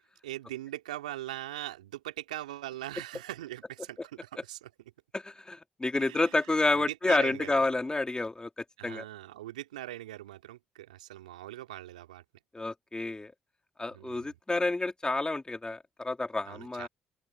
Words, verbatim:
ఏ దిండు కావాలా, దుప్పటి కావాలా అని జెప్పేసి అనుకుంటా వస్తది. నీకు నిద్ర తక్కువ గాబట్టి, ఉదిత్ ఆ నారాయణ రెండు గారు. కావాలని అడిగావు. ఓహ్! ఆ! ఖచ్చితంగా. ఉదిత్ నారాయణ గారు మాత్రం క్ అసలు మామూలుగా పాడలేదు ఆ పాటని. ఓకే. ఆహ్, హ్మ్. ఉదిత్ నారాయణ గారియి చాలా ఉంటాయి గదా! తర్వాత అవును. 'రామ్మ' చా